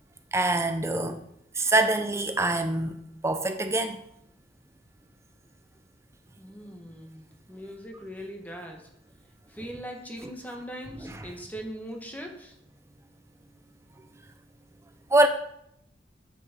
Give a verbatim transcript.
and uh, suddenly I'm perfect again. Hmm, music really does. Feel like cheating sometimes? Instant mood shifts? Well,